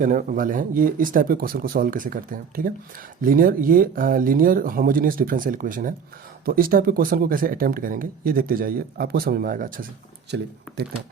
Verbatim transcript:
करने वाले हैं, ये इस टाइप के क्वेश्चन को सॉल्व कैसे करते हैं। ठीक है, लीनियर ये लीनियर होमोजेनियस डिफरेंशियल इक्वेशन है, तो इस टाइप के क्वेश्चन को कैसे अटेम्प्ट करेंगे ये देखते जाइए, आपको समझ में आएगा अच्छा से। चलिए देखते हैं।